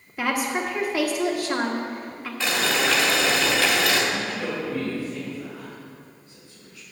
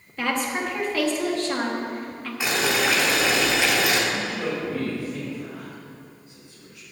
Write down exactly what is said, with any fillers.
Dad scrubbed her face till it shone.